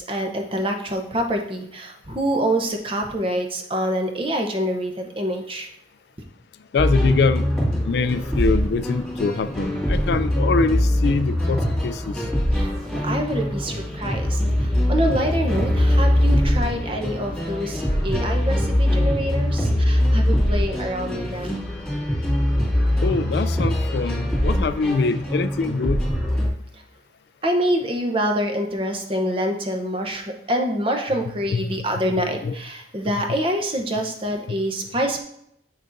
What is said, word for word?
and intellectual property. Who owns the copyrights on an A I generated image? That's a legal minefield waiting to happen. I can already see the court cases. I wouldn't be surprised. On a lighter note, have you tried any of those A I recipe generators? I've been playing around with them. Oh, that sounds fun. What have you made? Anything good? I made a rather interesting lentil mushroom and mushroom curry the other night. The A I suggested a spice